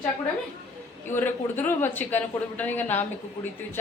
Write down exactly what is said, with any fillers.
ಚಾ ಕುಡಿಯಮ್ಮಿ ಇವ್ರೆ ಕುಡಿದ್ರು ಮತ್ತು ಚಿಕನ್ ಕುಡಿದ್ಬಿಟ್ರೆ ಈಗ ನಾ ಮಿಕ್ಕು ಕುಡಿತೀವಿ.